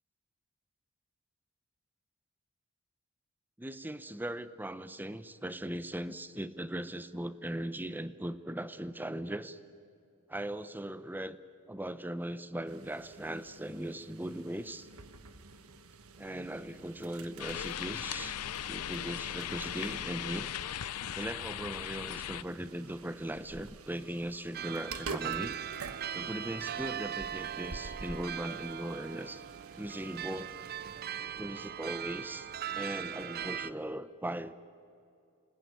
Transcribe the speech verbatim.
This seems very promising, especially since it addresses both energy and food production challenges. I also read about Germany's biogas plants that use wood waste and agricultural residues to produce electricity and heat. The leftover material is converted into fertilizer, creating a circular economy. The Philippines could replicate this in urban and rural areas using both municipal waste and agricultural bio